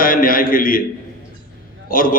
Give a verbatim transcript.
है न्याय के लिए और